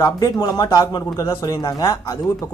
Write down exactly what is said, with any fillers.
Update மூலமா document கொடுக்கறதா சொல்லியிருந்தாங்க. அதுவும் இப்போ